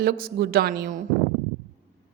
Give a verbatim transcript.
looks good on you.